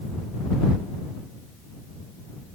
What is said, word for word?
(no speech)